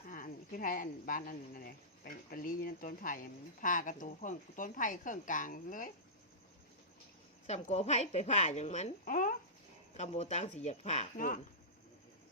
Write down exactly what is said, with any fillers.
อ่าคือไทยอันบ้านอันนั่นเลยไปไปรีนั่นต้นไผ่ผ้ากระตูเพิ่งต้นไผ่เครื่องกลางเลยสำโกไผ่ไปผ้าอย่างมันอ๋อกำโบตังสีอยากผ้าเนาะ